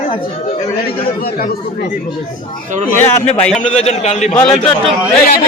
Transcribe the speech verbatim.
আপনি ভাই বলেন তো